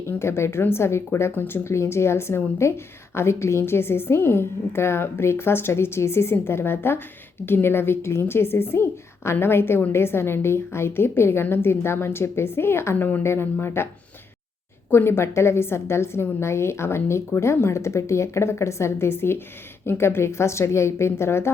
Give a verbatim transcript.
ఇంకా బెడ్రూమ్స్ అవి కూడా కొంచెం క్లీన్ చేయాల్సినవి ఉంటే అవి క్లీన్ చేసేసి ఇంకా బ్రేక్ఫాస్ట్ అది చేసేసిన తర్వాత గిన్నెలు అవి క్లీన్ చేసేసి అన్నం అయితే వండేసానండి. అయితే పెరుగన్నం తిందామని చెప్పేసి అన్నం వండానమాట. కొన్ని బట్టలు అవి సర్దాల్సినవి ఉన్నాయి, అవన్నీ కూడా మడత పెట్టి ఎక్కడెక్కడ సర్దేసి ఇంకా బ్రేక్ఫాస్ట్ రెడీ అయిపోయిన తర్వాత